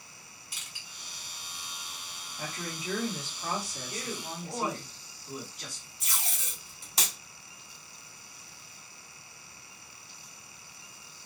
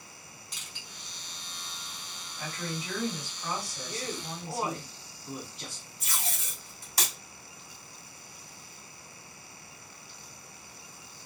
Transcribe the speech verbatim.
After enduring this process, you, as long as boy, you... who have just...